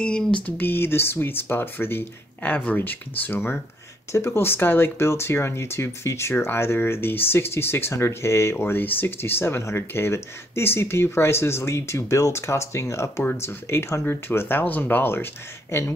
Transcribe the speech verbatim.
seems to be the sweet spot for the average consumer. Typical Skylake builds here on YouTube feature either the sixty-six hundred K or the sixty-seven hundred K, but these C P U prices lead to builds costing upwards of eight hundred to one thousand dollars, and